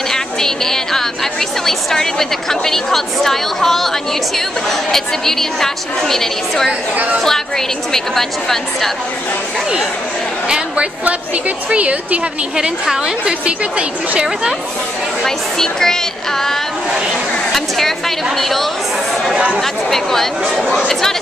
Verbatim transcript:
acting, and um, I've recently started with a company called Style Hall on YouTube. It's a beauty and fashion community, so we're collaborating to make a bunch of fun stuff. Great. And we're Celeb Secrets for Youth. Do you have any hidden talents or secrets that you can share with us? My secret, um, I'm terrified of needles. That's a big one. It's not a